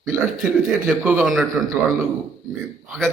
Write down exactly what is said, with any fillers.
ఇలాంటి తెలివితేటలు ఎక్కువగా ఉన్నటువంటి వాళ్ళు బాగా